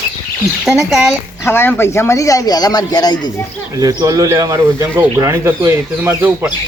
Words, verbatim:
તને કાલ ખાવાના પૈસા મળી જાય વહેલા મારે ઘેર આવી જજે. એટલે ચોલ્લો લેવા મારું જેમ કે ઉઘરાણી થતું હોય એ તો મારે જવું પડે.